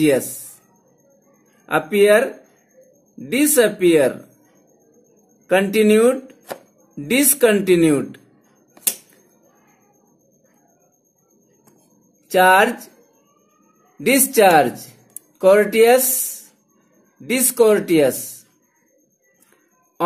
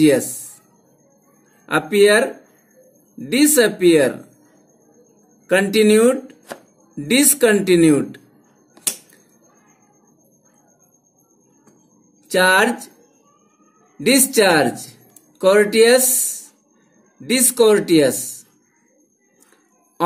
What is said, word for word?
Yes. Appear, disappear. Continued, discontinued. Charge, discharge. Courteous, discourteous.